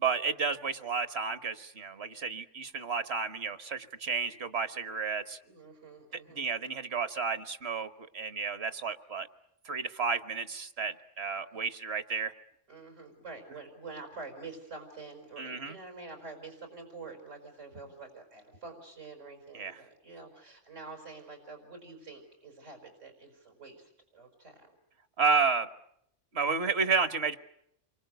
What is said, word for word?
But it does waste a lot of time because, you know, like you said, you, you spend a lot of time, you know, searching for change, go buy cigarettes. Mhm, Th- mhm. You know, then you had to go outside and smoke, and you know that's like what three to five minutes that uh, wasted right there. Mhm. Right. When when I probably missed something, or you Hmm. know what I mean, I probably missed something important. Like I said, if it was like a, at a function or anything Yeah. like that, you know. And now I'm saying, like, uh, what do you think is a habit that is a waste of time? Uh, but we we- we've hit on two major.